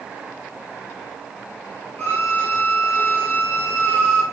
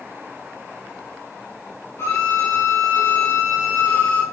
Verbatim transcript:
(no speech)